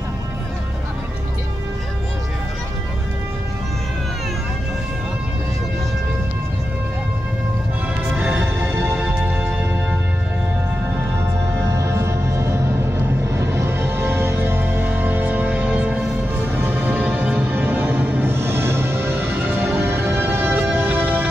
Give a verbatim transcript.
(no speech)